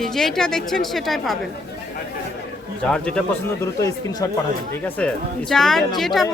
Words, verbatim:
যেটা দেখছেন সেটাই পাবেন। যার যেটা পছন্দ দ্রুত স্ক্রিনশট পাঠাবেন, ঠিক আছে? যার যেটা